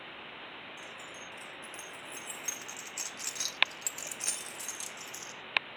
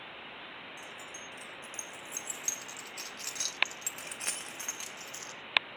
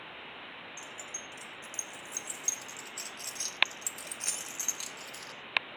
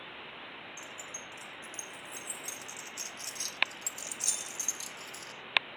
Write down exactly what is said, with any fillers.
(no speech)